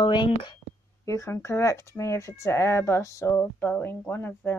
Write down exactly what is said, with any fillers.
Boeing. You can correct me if it's an Airbus or Boeing, one of them.